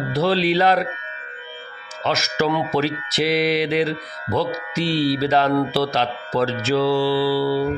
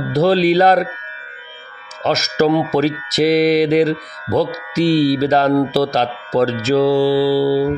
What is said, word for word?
লীলার অষ্টম পরিচ্ছেদের ভক্তি বেদান্ত তাৎপর্য।